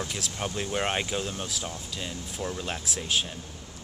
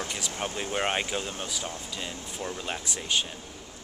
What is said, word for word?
Is probably where I go the most often for relaxation.